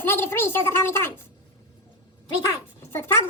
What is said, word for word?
Negative three shows up how many times? Three times. So it's probably